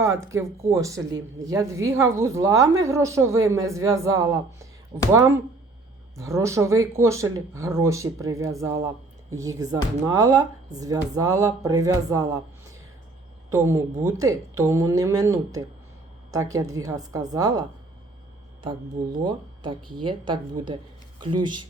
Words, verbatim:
в кошелі. Я двіга вузлами грошовими зв'язала. Вам в грошовий кошель гроші прив'язала. Їх загнала, зв'язала, прив'язала. Тому бути, тому не минути. Так я двіга сказала. Так було, так є, так буде. Ключ